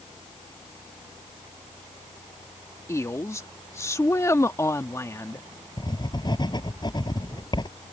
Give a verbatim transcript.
Eels swim on land.